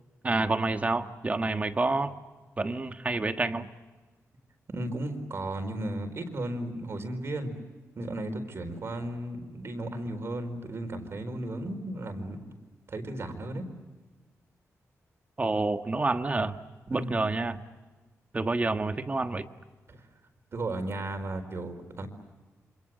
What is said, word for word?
À còn mày sao? Dạo này mày có vẫn hay vẽ tranh không? Ừ, cũng có nhưng mà ít hơn hồi sinh viên. Dạo này tôi chuyển qua đi nấu ăn nhiều hơn, tự dưng cảm thấy nấu nướng làm thấy thư giãn hơn đấy. Ồ, nấu ăn đó hả? Ừ. Bất ngờ nha. Từ bao giờ mà mày thích nấu ăn vậy? Từ hồi ở nhà mà kiểu tập